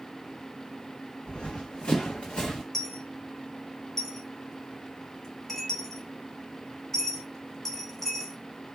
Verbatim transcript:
(no speech)